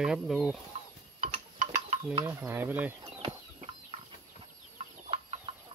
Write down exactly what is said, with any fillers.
ครับดูเนื้อหายไปเลย